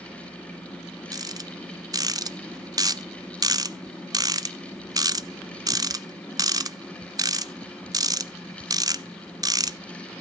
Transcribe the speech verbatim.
(no speech)